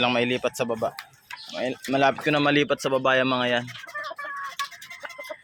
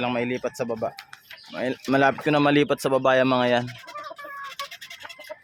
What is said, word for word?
lang mailipat sa baba. Malapit ko na malipat sa baba yung mga yan.